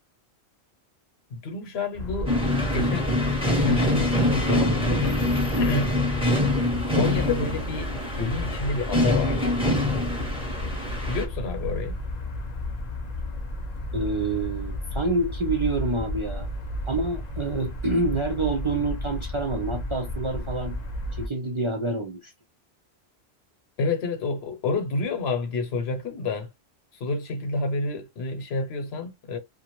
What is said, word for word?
Duruş abi bu geçen Konya'da böyle bir gölün içinde bir ada var. Biliyor musun abi orayı? Ee, sanki biliyorum abi ya. Ama e, nerede olduğunu tam çıkaramadım. Hatta suları falan çekildi diye haber olmuştu. Evet evet o, o- orada duruyor mu abi diye soracaktım da. Suları çekildi haberi e, şey yapıyorsan e,